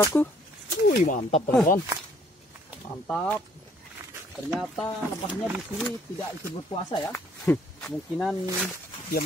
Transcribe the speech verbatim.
Aku. Wih, mantap teman-teman. Mantap. Ternyata lebahnya di sini tidak ikut berpuasa ya. Kemungkinan dia